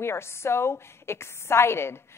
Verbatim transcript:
We are so excited